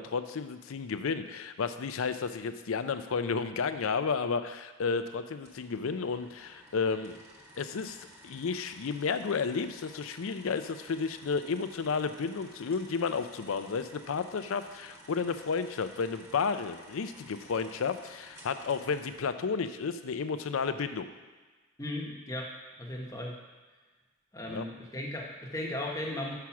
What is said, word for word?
Trotzdem sind sie ein Gewinn, was nicht heißt, dass ich jetzt die anderen Freunde umgangen habe, aber äh, trotzdem sind sie ein Gewinn und ähm, es ist, je, je mehr du erlebst, desto schwieriger ist es für dich, eine emotionale Bindung zu irgendjemandem aufzubauen, sei es eine Partnerschaft oder eine Freundschaft, weil eine wahre, richtige Freundschaft hat, auch wenn sie platonisch ist, eine emotionale Bindung. Mhm, ja, auf jeden Fall. Ähm, ja. ich, denke, ich denke auch eben, man